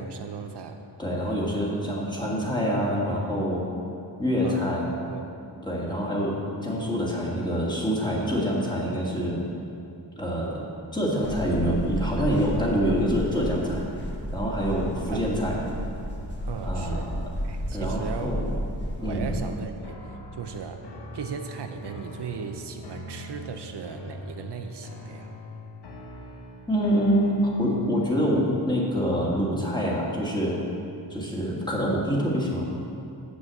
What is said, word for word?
山东菜。对，然后有些像川菜啊，然后粤菜，对，然后还有江苏的菜，那个蔬菜，浙江菜应该是，呃，浙江菜有没有？好像也有单独有一个浙浙江菜，然后还有福建菜，啊、是，哎，其实然后我也想问嗯，你，就是这些菜里面，你最喜欢吃的是哪一个类型的呀？嗯，我我觉得我那个鲁菜啊，就是就是可能我不是特别喜欢